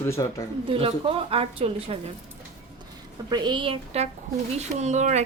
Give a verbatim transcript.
চল্লিশ হাজার টাকা, দুই লক্ষ আটচল্লিশ হাজার। তারপরে এই একটা খুবই সুন্দর